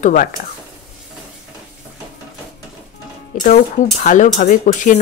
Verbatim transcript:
তো বাটা, এটাও খুব ভালোভাবে কষিয়ে